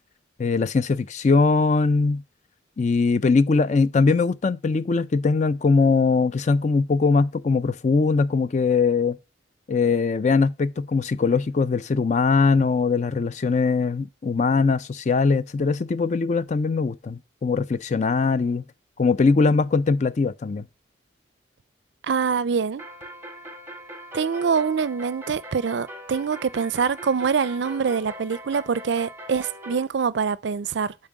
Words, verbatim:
eh, la ciencia ficción y películas. Eh, también me gustan películas que tengan como, que sean como un poco más pro- como profundas, como que eh, vean aspectos como psicológicos del ser humano, de las relaciones humanas, sociales, etcétera. Ese tipo de películas también me gustan, como reflexionar y como películas más contemplativas también. Ah, bien. Tengo una en mente, pero tengo que pensar cómo era el nombre de la película porque es bien como para pensar.